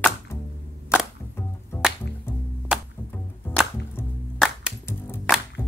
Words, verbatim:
(no speech)